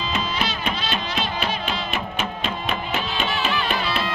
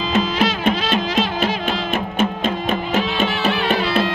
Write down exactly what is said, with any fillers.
(no speech)